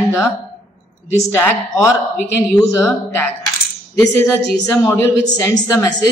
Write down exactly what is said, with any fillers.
the this tag, or we can use a tag. This is a G S M module which sends the message